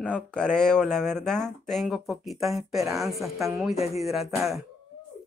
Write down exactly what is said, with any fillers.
No creo, la verdad. Tengo poquitas esperanzas. Están muy deshidratadas.